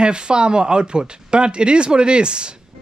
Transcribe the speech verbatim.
have far more output. But it is what it is.